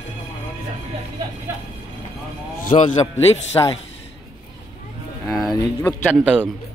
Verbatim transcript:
The flip side, à, những bức tranh tường